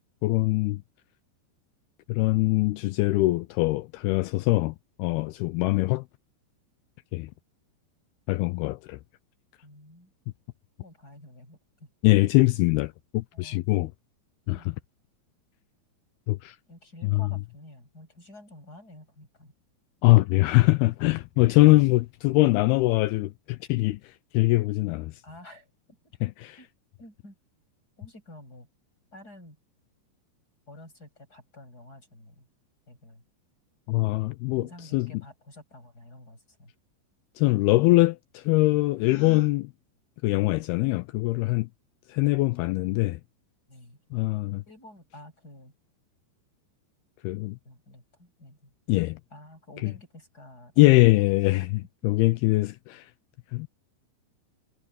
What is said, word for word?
그런 그런 주제로 더 다가서서 어, 좀 마음에 확 이렇게 다가온 것 같더라고요. 한번 봐야겠네요. 예, 재밌습니다. 꼭 보시고. 또, 길 것 아, 같네요. 한 두 시간 정도 하네요, 그러니까. 아, 네. 뭐 저는 뭐 두 번 나눠봐가지고 그렇게 기, 길게 보진 않았어요. 아, 혹시 그럼 뭐 다른 어렸을 때 봤던 영화 중에 되게 아, 뭐, 인상 저, 깊게 봐- 보셨다거나 이런 거 있으세요? 전 러브레터 일본 그 영화 있잖아요. 그거를 한 세네 번 봤는데, 네. 아, 일본 아그 그, 러브레터? 네. 예, 아그 그, 오겐키 데스까? 예, 예, 예. 요겐키 데스